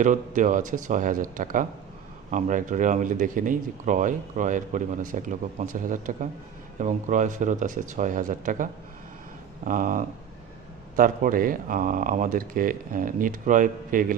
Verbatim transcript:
ফেরত দেওয়া আছে ছয় হাজার টাকা। আমরা একটু রেওয়া মিলে দেখে নিই যে ক্রয় ক্রয়ের পরিমাণ আছে এক লক্ষ পঞ্চাশ হাজার টাকা এবং ক্রয় ফেরত আছে ছয় হাজার টাকা। তারপরে আমাদেরকে নিট ক্রয় পেয়ে গেলাম